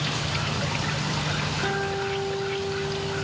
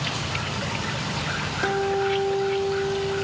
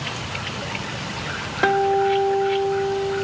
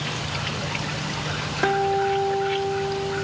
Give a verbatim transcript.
(no speech)